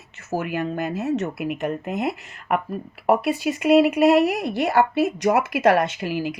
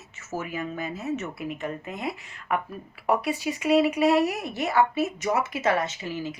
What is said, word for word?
For young man हैं जो कि निकलते हैं अप और किस चीज़ के लिए निकले हैं ये ये अपनी जॉब की तलाश के लिए निकले।